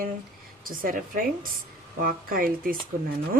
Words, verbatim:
చూసారా ఫ్రెండ్స్, వాక్కాయలు తీసుకున్నాను.